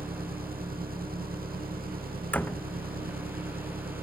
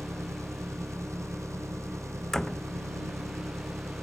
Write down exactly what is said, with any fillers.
(no speech)